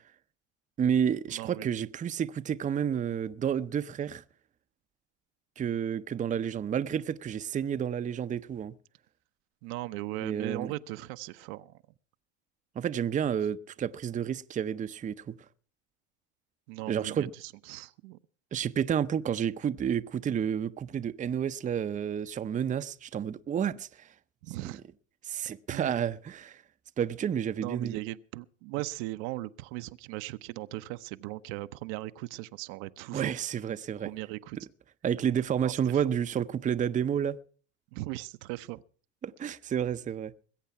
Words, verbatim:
Mais je crois Non, que oui. j'ai plus écouté quand même euh, dans- Deux Frères que, que dans La Légende, malgré le fait que j'ai saigné dans La Légende et tout, hein. Non, mais ouais, Mais mais en euh, vrai, Deux Frères, c'est fort, hein. en fait, j'aime bien euh, toute la prise de risque qu'il y avait dessus et tout. Non, Genre, je crois que Mounette, ils sont fous. j'ai pété un plomb quand j'ai écouté, écouté le couplet de N O S là, euh, sur Menace. J'étais en mode, What? C'est c'est pas, c'est pas habituel, mais j'avais Non, bien mais il aimé. y a... Moi, c'est vraiment le premier son qui m'a choqué dans Deux Frères, c'est Blanc. Première écoute, ça, je m'en souviendrai Ouais, toujours. c'est vrai, c'est vrai. Première écoute. Euh, Avec les Non, déformations de c'était voix fort. du, sur le couplet d'Ademo là. Oui, c'est très fort. C'est vrai, c'est vrai.